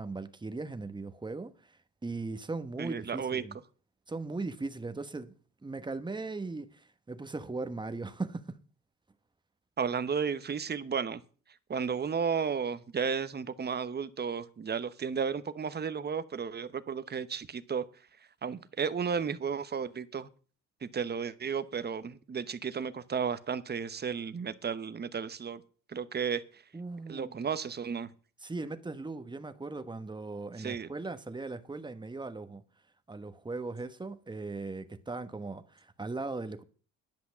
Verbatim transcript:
valquirias en el videojuego y son muy Eh, la difíciles. ubico. Son muy difíciles. Entonces me calmé y me puse a jugar Mario. Hablando de difícil, bueno, cuando uno ya es un poco más adulto, ya los tiende a ver un poco más fácil los juegos, pero yo recuerdo que de chiquito, aunque es uno de mis juegos favoritos, y te lo digo, pero de chiquito me costaba bastante, es el Metal, Metal Slug. Creo que lo Uh, conoces o no. sí, el Metal Slug. Yo me acuerdo cuando en la Sí, escuela, salía de la escuela y me iba a los, a los juegos eso, eh, que estaban como al lado del,